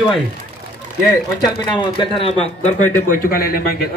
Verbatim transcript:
way ye o calminama beltanama gorkoy debbo cukalele manguel